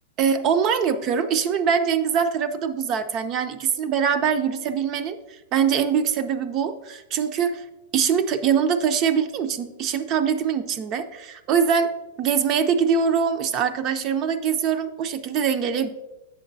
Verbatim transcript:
Ee, online yapıyorum. İşimin bence en güzel tarafı da bu zaten. Yani ikisini beraber yürütebilmenin bence en büyük sebebi bu. Çünkü işimi ta- yanımda taşıyabildiğim için işim tabletimin içinde. O yüzden gezmeye de gidiyorum, işte arkadaşlarıma da geziyorum. O şekilde dengeleyebiliyorum.